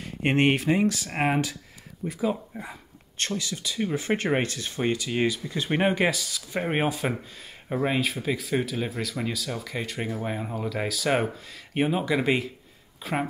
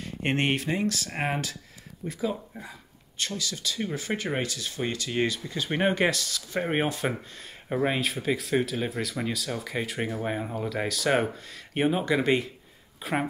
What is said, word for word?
in the evenings, and we've got a choice of two refrigerators for you to use, because we know guests very often arrange for big food deliveries when you're self-catering away on holiday, so you're not going to be cramped